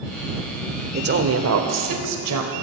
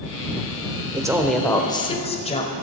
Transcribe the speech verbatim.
It's only about six jump.